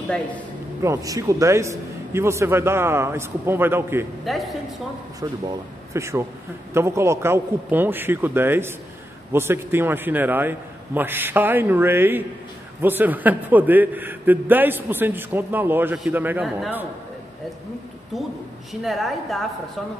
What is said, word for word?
dez. Pronto, Chico dez. E você vai dar, esse cupom vai dar o quê? dez por cento de desconto. Show de bola. Fechou. Então vou colocar o cupom Chico dez. Você que tem uma Shinerai, uma Shine Ray, você vai poder ter dez por cento de desconto na loja aqui da Mega Motos. Não, não, é, é tudo. Shinerai e Dafra, só não